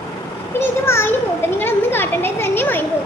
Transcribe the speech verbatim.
പിന്നെ ഇത് മാഞ്ഞു പോട്ടെ, നിങ്ങളൊന്നും കാട്ടേണ്ടത് തന്നെ മാഞ്ഞു പോകും.